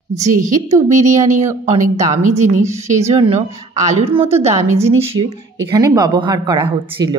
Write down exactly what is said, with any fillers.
যেহেতু বিরিয়ানি অনেক দামি জিনিস, সেই জন্য আলুর মতো দামি জিনিসই এখানে ব্যবহার করা হচ্ছিল।